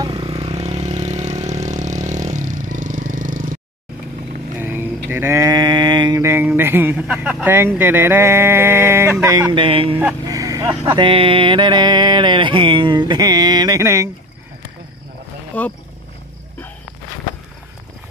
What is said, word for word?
Deng deng deng deng deng deng deng deng deng deng deng deng deng. Up.